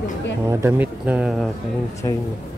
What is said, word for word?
Mga damit na kain sa inyo.